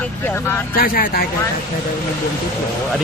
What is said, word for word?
ใช่ใช่ตายเกิดเกิดเดินบนที่ถูก